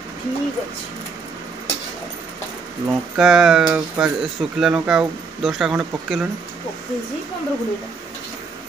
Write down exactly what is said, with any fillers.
ठीक अच्छे लंका सुखिला लंका दसटा खंडे पकेल पंद्रह कोड़े